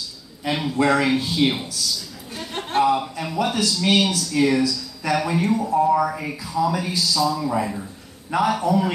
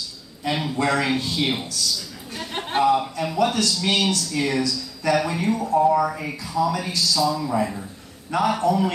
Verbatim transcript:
and wearing heels. Um, and what this means is that when you are a comedy songwriter, not only